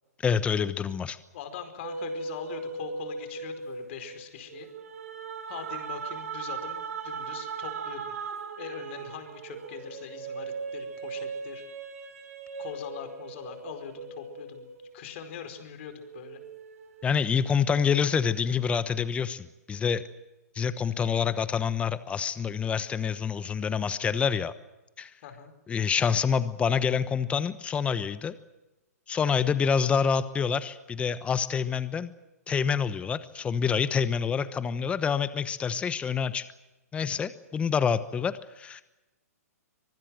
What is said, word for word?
Evet, öyle bir durum var. Adam kanka bizi alıyordu, kol kola geçiriyordu böyle beş yüz kişiyi. Hadi bakayım düz adım, dümdüz topluyordum. E önünden hangi çöp gelirse, izmarittir, poşettir, kozalak mozalak alıyordum, topluyordum. Kışın yarısını yürüyorduk böyle. Yani iyi komutan gelirse dediğin gibi rahat edebiliyorsun. Bize bize komutan olarak atananlar aslında üniversite mezunu uzun dönem askerler ya. E, şansıma bana gelen komutanın son ayıydı. Son ayda biraz daha rahatlıyorlar. Bir de az teğmenden teğmen oluyorlar. Son bir ayı teğmen olarak tamamlıyorlar. Devam etmek isterse işte öne açık. Neyse, bunun da rahatlığı var.